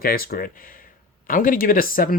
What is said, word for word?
Okay, screw it. I'm going to give it a seven